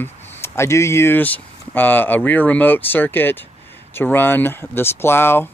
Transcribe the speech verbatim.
I do use uh, a rear remote circuit to run this plow.